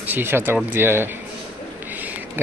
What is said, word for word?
शीशा तोड़ दिया है।